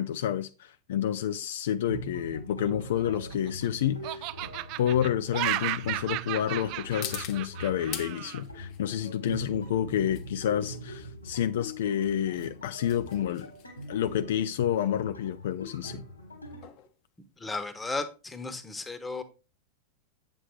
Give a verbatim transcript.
tú sabes. Entonces siento de que Pokémon fue de los que sí o sí puedo regresar en el tiempo con solo jugarlo o escuchar esa música de, de inicio. No sé si tú tienes algún juego que quizás sientas que ha sido como el, lo que te hizo amar los videojuegos en sí. La verdad, siendo sincero,